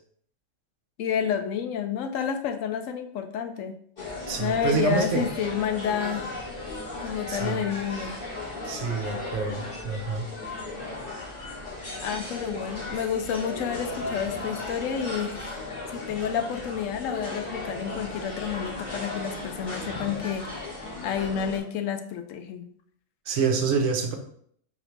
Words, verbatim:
Y de los niños, ¿no? Todas las personas son importantes. No Sí, pues debería digamos que existir maldad como tal en el sí, mundo. sí, de acuerdo. Ajá. Ah, pero bueno, me gustó mucho haber escuchado esta historia y si tengo la oportunidad la voy a replicar en cualquier otro momento para que las personas sepan que hay una ley que las protege. Sí, eso sería súper